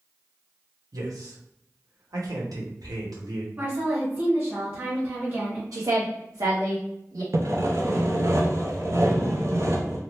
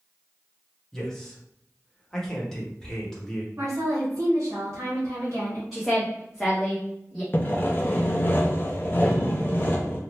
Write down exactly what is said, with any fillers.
Marcella had seen the shell time and time again. She said, sadly, yeah.